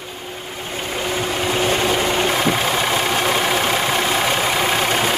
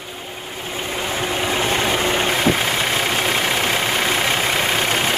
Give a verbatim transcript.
(no speech)